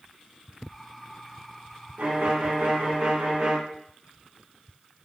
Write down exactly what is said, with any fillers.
(no speech)